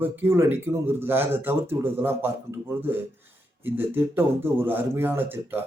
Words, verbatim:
இப்போ கியூவில் நிற்கணுங்கிறதுக்காக அதை தவிர்த்து விடுவதெல்லாம் பார்க்கின்ற பொழுது இந்த திட்டம் வந்து ஒரு அருமையான திட்டம்.